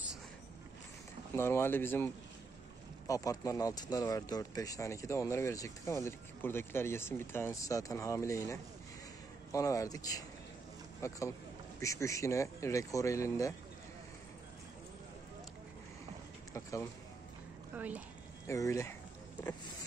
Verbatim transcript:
Normalde bizim apartmanın altında da var dört beş tane kedi. Onları verecektik ama dedik buradakiler yesin, bir tanesi zaten hamile yine. Ona verdik. Bakalım. Büş büş yine rekor elinde. Bakalım. Öyle. Öyle.